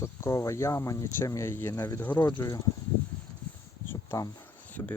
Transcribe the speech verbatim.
Посадкова яма, нічим я її не відгороджую, щоб там собі